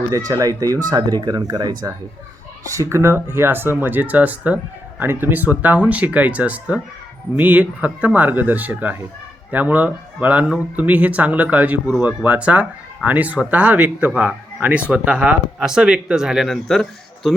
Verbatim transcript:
उद्याच्याला इथं येऊन सादरीकरण करायचं आहे. शिकणं हे असं मजेचं असतं आणि तुम्ही स्वतःहून शिकायचं असतं. मी एक फक्त मार्गदर्शक आहे. त्यामुळं बाळांनो, तुम्ही हे चांगलं काळजीपूर्वक वाचा आणि स्वतः व्यक्त व्हा आणि स्वतः असं व्यक्त झाल्यानंतर तुम्ही